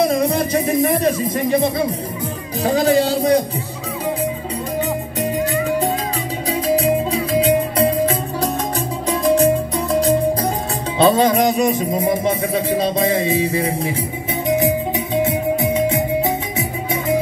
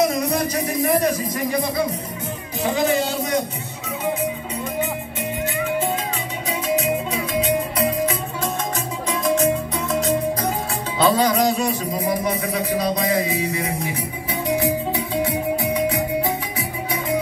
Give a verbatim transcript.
Ömer Çetin neredesin? Sen gel bakalım. Sana da yardım yapacağız. Allah razı olsun. Mamam Bakır'dakine bayağı iyi verimli.